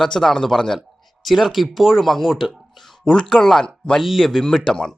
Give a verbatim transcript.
അടച്ചതാണെന്ന് പറഞ്ഞാൽ ചിലർക്ക് ഇപ്പോഴും അങ്ങോട്ട് ഉൾക്കൊള്ളാൻ വലിയ വിമ്മിട്ടമാണ്.